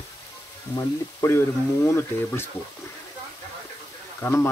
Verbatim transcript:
മല്ലിപ്പൊടി ഒരു മൂന്ന് ടേബിൾ സ്പൂൺ. കാരണം